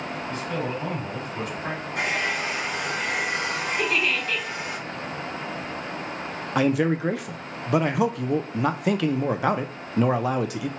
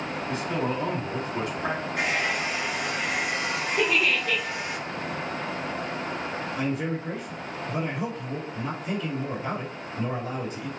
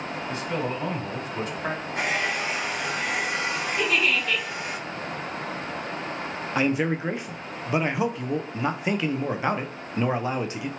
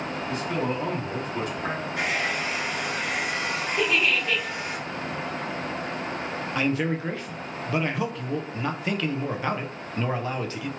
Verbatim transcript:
You spell it on multiple practice. I am very grateful, but I hope you will not think any more about it, nor allow it to eat.